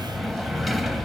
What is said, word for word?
(no speech)